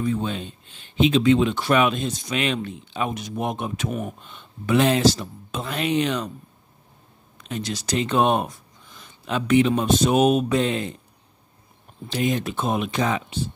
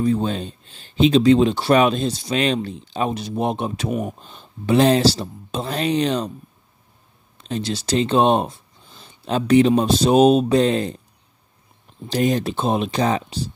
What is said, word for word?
everywhere. He could be with a crowd of his family. I would just walk up to him, blast him, blam, and just take off. I beat him up so bad, they had to call the cops.